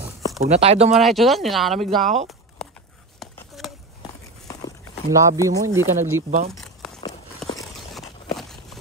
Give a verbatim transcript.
Huwag na tayo dumaretso doon. Nilalamig na ako. Labi mo, hindi ka nag-lip balm.